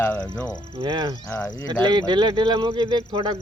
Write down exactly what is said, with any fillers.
આવે જો એટલે ઢીલે ઢીલે મૂકી દે થોડાક